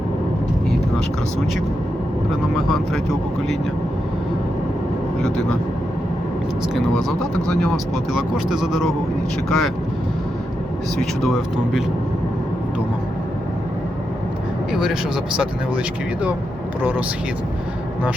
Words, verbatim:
І наш красунчик Renault Megane третього покоління. Людина скинула завдаток за нього, сплатила кошти за дорогу і чекає свій чудовий автомобіль вдома. І вирішив записати невеличке відео про розхід нашого